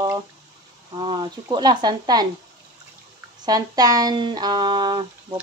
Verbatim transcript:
Ha, cukuplah santan. Santan uh,